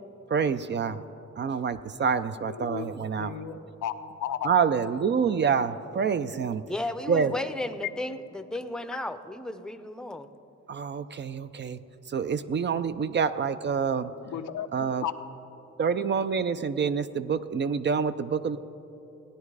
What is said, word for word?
Praise Yah. I don't like the silence, so I thought it went out. Hallelujah. Praise him. Yeah, we yeah. was waiting. The thing the thing went out. We was reading along. Oh, okay, okay. So it's we only we got like uh uh thirty more minutes, and then it's the book, and then we done with the book of